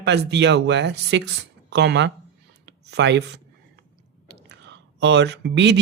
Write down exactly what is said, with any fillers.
पास दिया हुआ है सिक्स कॉमा फाइव और बी